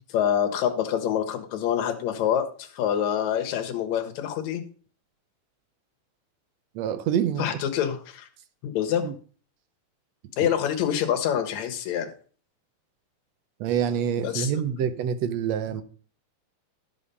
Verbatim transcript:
فتخبط كذا مرة تخبط كذا مرة لحد ما فوقت، فلا ايش عايز الموبايل، قلت له خديه. آه، خديه. فحطيت له بالظبط. هي لو خدته مشيت اصلا انا مش هحس يعني. هي يعني بس الهند كانت ال-